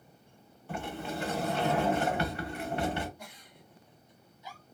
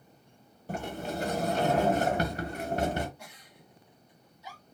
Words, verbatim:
(no speech)